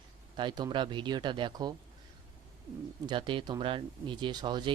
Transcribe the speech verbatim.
তাই তোমরা ভিডিওটা দেখো যাতে তোমরা নিজে সহজেই